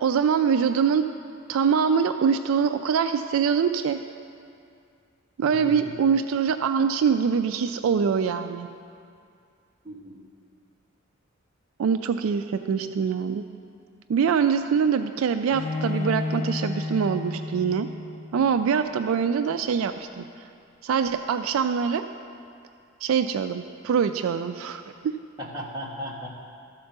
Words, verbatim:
O zaman vücudumun tamamıyla uyuştuğunu o kadar hissediyordum ki böyle bir uyuşturucu almışım gibi bir his oluyor yani. Onu çok iyi hissetmiştim yani. Bir öncesinde de bir kere bir hafta bir bırakma teşebbüsüm olmuştu yine. Ama bir hafta boyunca da şey yapmıştım. Sadece akşamları şey içiyordum, puro içiyordum.